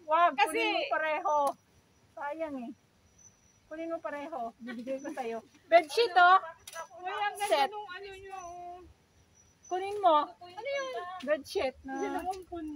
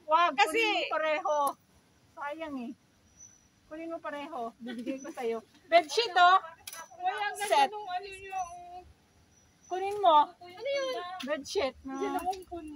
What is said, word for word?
Wag, kasi kunin mo pareho. Sayang eh. Kunin mo pareho. Bibigay ko sa'yo. Bedsheet oh. Set. Kunin mo. Ano yun? Bedsheet.